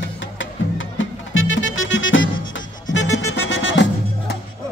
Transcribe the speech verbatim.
(no speech)